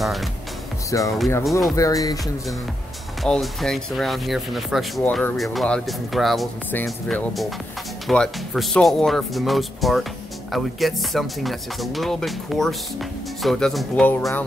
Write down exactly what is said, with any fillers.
time. So we have a little variations in all the tanks around here from the freshwater. We have a lot of different gravels and sands available. But for saltwater, for the most part, I would get something that's just a little bit coarse so it doesn't blow around